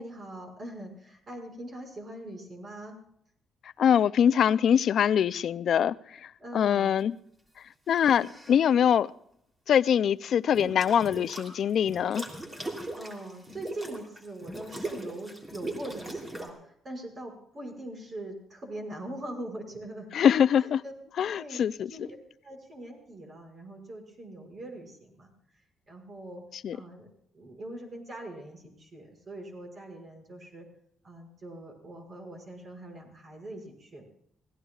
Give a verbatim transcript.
你好，哎，你平常喜欢旅行吗？嗯，我平常挺喜欢旅行的。嗯，嗯，那你有没有最近一次特别难忘的旅行经历呢？哦，最近一次我倒是有有过旅行啊，但是倒不一定是特别难忘，我觉得。就去是是是去年在去年底了，然后就去纽约旅行嘛。然后是，呃，嗯因为是跟家里人一起去，所以说家里人就是呃，就我和我先生还有两个孩子一起去。